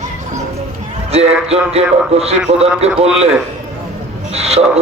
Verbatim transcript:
যে একজনকে বা গোষ্ঠীর প্রধানকে বললে সব